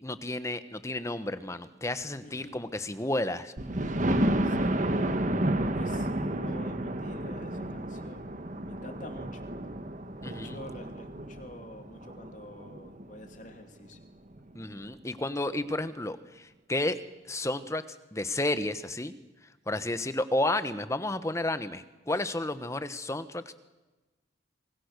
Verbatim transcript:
no tiene, no tiene nombre, hermano. Te hace sentir como que si vuelas. Y cuando, y por ejemplo, ¿qué soundtracks de series así, por así decirlo, o animes? Vamos a poner animes. ¿Cuáles son los mejores soundtracks